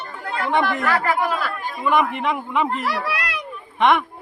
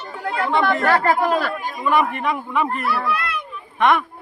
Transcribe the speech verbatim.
নাম কি নাম কি নাম নাম কি হ্যাঁ